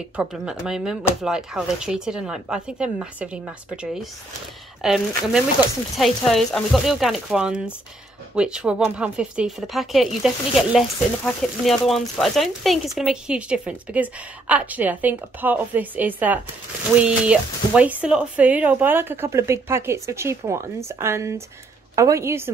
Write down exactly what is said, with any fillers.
big problem at the moment with like how they're treated, and like I think they're massively mass produced. Um, and then we got some potatoes, and we got the organic ones, which were one pound fifty for the packet. You definitely get less in the packet than the other ones, but I don't think it's going to make a huge difference, because actually I think a part of this is that we waste a lot of food. I'll buy like a couple of big packets of cheaper ones and I won't use them